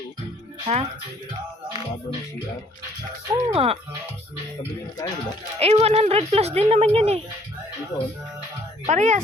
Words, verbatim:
Ha? Baba ng C R. Oo nga. Kabili na tayo ba? Eh, one hundred plus din naman yun eh. Parehas.